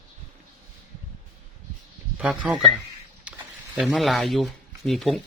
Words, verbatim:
ผักเข้ากันแต่มาหลายอยู่มีพง